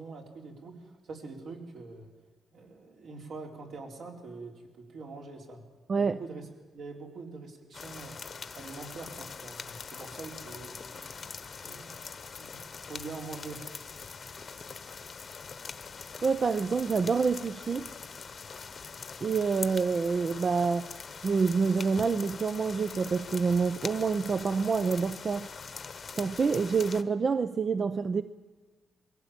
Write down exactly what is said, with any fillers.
la truite et tout. Ça, c'est des trucs, euh, une fois quand tu es enceinte, euh, tu peux plus en manger ça. Il y a Ouais. beaucoup de, res- il y avait beaucoup de restrictions euh, alimentaires quand tu es enceinte. C'est pour ça qu'il faut, faut bien en manger. Ouais, par exemple, j'adore les sushis. Et euh, bah, je, me- je me verrais mal ne plus en manger, quoi, parce que j'en mange au moins une fois par mois. J'adore ça. J'en fais et j'ai- j'aimerais bien essayer d'en faire des